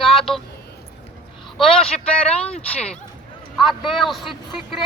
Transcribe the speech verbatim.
Hoje, perante a Deus, se, se crê